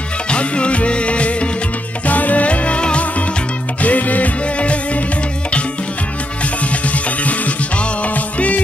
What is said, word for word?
अधूरे सारे तेरे हैं।